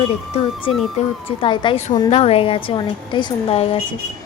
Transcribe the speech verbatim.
দেখতে হচ্ছে, নিতে হচ্ছে, তাই তাই সন্ধ্যা হয়ে গেছে, অনেকটাই সন্ধ্যা হয়ে গেছে।